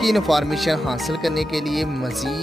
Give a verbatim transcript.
की इन्फॉर्मेशन हासिल करने के लिए मज़ीद